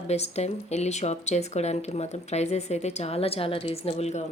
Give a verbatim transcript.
best time వెళ్ళి shop చేసుకోవడానికి మాత్రం ప్రైజెస్ అయితే చాలా చాలా రీజనబుల్గా